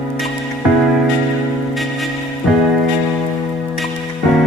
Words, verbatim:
(no speech)